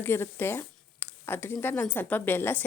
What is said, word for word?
ಆಗಿರುತ್ತೆ. ಅದರಿಂದ ನಾನು ಸ್ವಲ್ಪ ಬೆಲ್ಲ